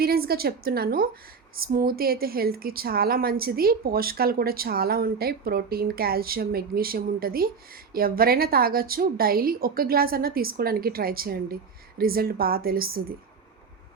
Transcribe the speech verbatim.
ఎక్స్పీరియన్స్గా చెప్తున్నాను. స్మూతీ అయితే హెల్త్కి చాలా మంచిది, పోషకాలు కూడా చాలా ఉంటాయి, ప్రోటీన్, కాల్షియం, మెగ్నీషియం ఉంటుంది. ఎవరైనా తాగొచ్చు. డైలీ ఒక గ్లాస్ అన్నా తీసుకోవడానికి ట్రై చేయండి, రిజల్ట్ బాగా తెలుస్తుంది.